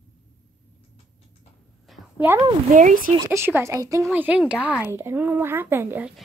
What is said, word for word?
We have a very serious issue, guys. I think my thing died. I don't know what happened.